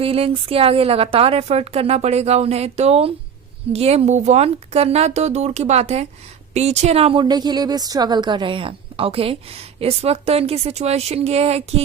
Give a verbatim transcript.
Feelings के आगे लगातार एफर्ट करना पड़ेगा उन्हें। तो ये मूव ऑन करना तो दूर की बात है, पीछे ना मुड़ने के लिए भी स्ट्रगल कर रहे हैं। ओके, इस वक्त तो इनकी सिचुएशन ये है कि